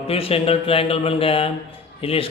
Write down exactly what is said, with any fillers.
Piyush angle triangle बन गया है।